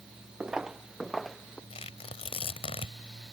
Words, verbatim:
(no speech)